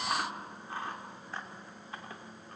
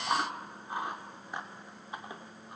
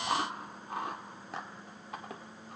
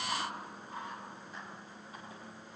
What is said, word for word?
(no speech)